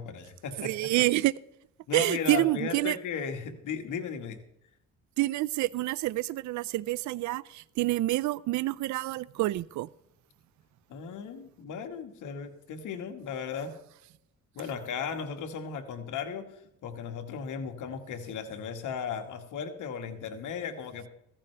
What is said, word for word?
para allá. Sí. No, mira, fíjate tiene, que... Dime, dime, dime. Tienen una cerveza, pero la cerveza ya tiene medo, menos grado alcohólico. Ah, bueno, qué fino, la verdad. Bueno, acá nosotros somos al contrario, porque nosotros bien buscamos que si la cerveza más fuerte o la intermedia, como que